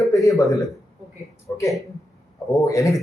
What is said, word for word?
பெரிய பதில் அது. ஓகே அப்போ எனக்கு